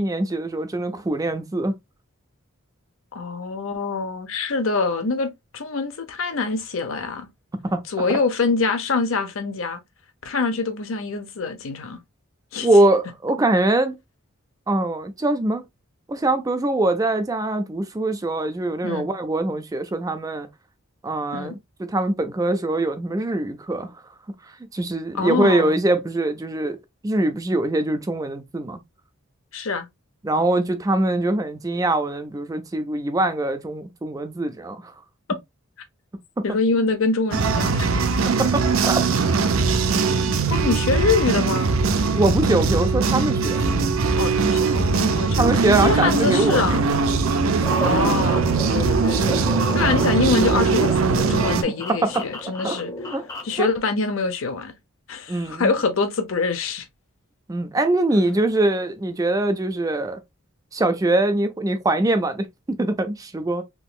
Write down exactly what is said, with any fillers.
一年级的时候真的苦练字。哦，是的，那个中文字太难写了呀，左右分家，上下分家，看上去都不像一个字，经常。我我感觉，嗯，叫什么？我想，比如说我在加拿大读书的时候，就有那种嗯外国同学说他们，嗯、嗯，就他们本科的时候有什么日语课，就是也会有一哦，些不是，就是日语不是有一些就是中文的字吗？是啊，然后就他们就很惊讶，我能比如说记住一万个中中国字这样。写作英文的跟中文差不多。哦，你学日语的吗？我不学，我比如说他们学，哦，他们学，OK，我学，他们学然后展示我学汉字给我听。是啊。哦，对啊，你想英文就二十六个字，中文得一个一个学，真的是，就学了半天都没有学完，还有嗯。很多字不认识。嗯，哎，那你就是你觉得就是小学你你怀念吗？那那段时光？